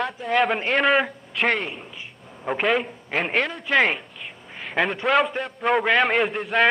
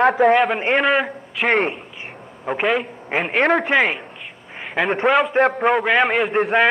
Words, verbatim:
got to have an inner change, okay? An inner change. And the twelve-step program is designed